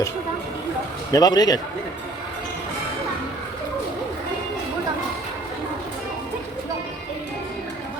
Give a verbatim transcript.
Neva buraya gel.